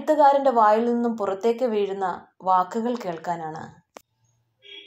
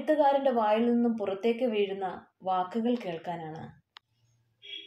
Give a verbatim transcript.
എഴുത്തുകാരൻ്റെ വായിൽ നിന്നും പുറത്തേക്ക് വീഴുന്ന വാക്കുകൾ കേൾക്കാനാണ്.